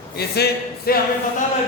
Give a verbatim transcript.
इससे से हमें पता लग